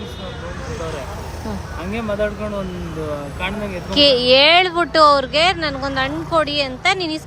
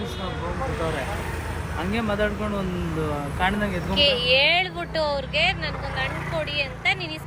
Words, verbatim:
ಹಂಗೆ ಮಾತಾಡ್ಕೊಂಡು ಒಂದು ಕಾಣ್ದಂಗೆ ಹೇಳ್ಬಿಟ್ಟು ಅವ್ರಿಗೆ ನನ್ಗೊಂದು ಹಣ್ಣು ಕೊಡಿ ಅಂತ ನೀನು